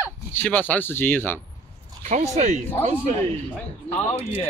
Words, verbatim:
起码三十斤以上。口水，口水，讨厌。